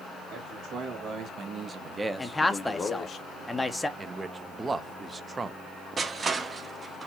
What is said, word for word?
After trial rise my knees in the gas, and pass thyself, and thy set in which bluff is trump.